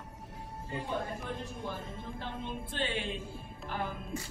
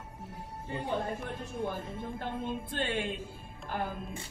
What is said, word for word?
对我来说，就是我人生当中最嗯